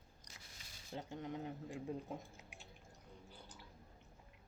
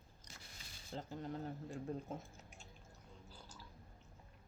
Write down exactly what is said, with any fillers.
Laki naman ng bilbil ko.